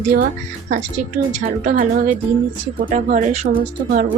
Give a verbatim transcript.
দেওয়া। ফার্স্টে একটু ঝাড়ুটা ভালোভাবে দিয়ে নিচ্ছি গোটা ঘরের সমস্ত ঘরগুলো